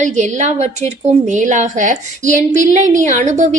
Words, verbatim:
எல்லாவற்றிற்கும் மேலாக என் பிள்ளை நீ அனுபவி